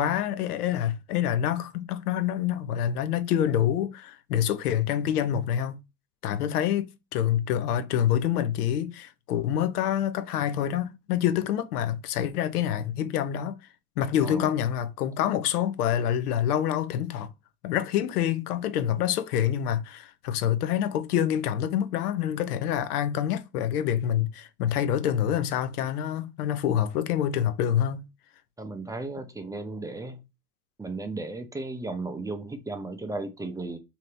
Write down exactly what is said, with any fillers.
quá, ấy, ấy là ấy là nó nó nó nó nó gọi là nó nó chưa đủ để xuất hiện trong cái danh mục này không? Tại tôi thấy trường trường ở trường của chúng mình chỉ cũng mới có cấp hai thôi đó, nó chưa tới cái mức mà xảy ra cái nạn hiếp dâm đó. Mặc dù tôi công nhận là cũng có một số gọi là, là lâu lâu thỉnh thoảng rất hiếm khi có cái trường hợp đó xuất hiện, nhưng mà thật sự tôi thấy nó cũng chưa nghiêm trọng tới cái mức đó, nên có thể là An cân nhắc về cái việc mình mình thay đổi từ ngữ làm sao cho nó nó, nó phù hợp với cái môi trường học đường hơn. Và mình thấy á, thì nên để mình nên để cái dòng nội dung hiếp dâm ở chỗ đây, thì vì